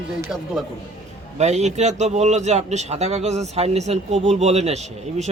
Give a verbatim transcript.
যে এই কাজগুলো করবে। ভাই ইকরা তো বললো যে আপনি সাদা কাগজে সাইন নিয়েছেন, কবুল বলেন এসে এই বিষয়ে